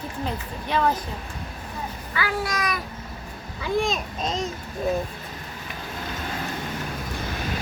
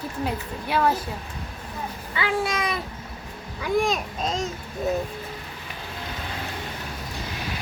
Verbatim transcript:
Gitmesin. Yavaş yavaş. Anne. Anne.